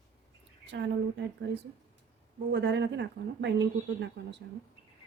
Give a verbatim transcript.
ચણાનો લોટ એડ કરીશું. બહુ વધારે નથી નાખવાનો, બાઇન્ડિંગ પૂરતો જ નાખવાનો છે આનો.